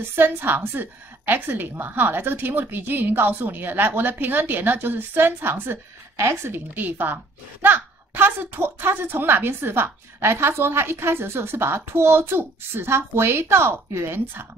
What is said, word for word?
伸长是 x 零 嘛，哈，来这个题目的笔记已经告诉你了。来，我的平衡点呢就是伸长是 x 零 的地方。那它是拖，它是从哪边释放？来，他说他一开始的时候是把它拖住，使它回到原长。